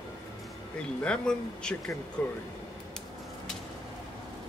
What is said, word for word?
a lemon chicken curry.